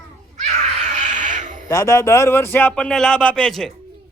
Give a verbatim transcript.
દાદા દર વર્ષે આપણને લાભ આપે છે.